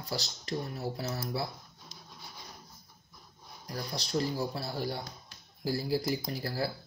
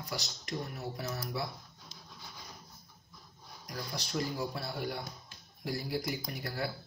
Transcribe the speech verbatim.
First ஒன்று open ஆகும் நண்பா. இதில் ஃபர்ஸ்ட் ஒரு லிங்க் ஓப்பன் ஆகல, இந்த லிங்கை கிளிக் பண்ணிக்கோங்க.